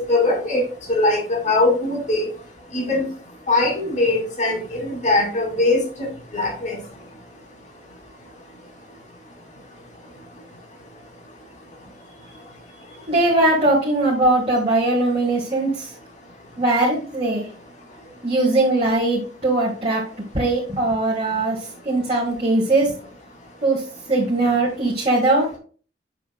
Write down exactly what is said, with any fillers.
Covered it. So, like, how do they even find mates and in that uh, waste blackness? They were talking about a bioluminescence, weren't they? Using light to attract prey or, uh, s- in some cases, to signal each other.